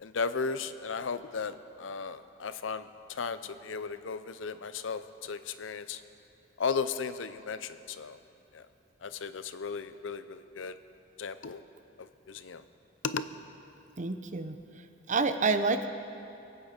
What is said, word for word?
endeavors, and I hope that uh, I find time to be able to go visit it myself to experience all those things that you mentioned. So, yeah, I'd say that's a really, really, really good example of a museum. Thank you. I, I like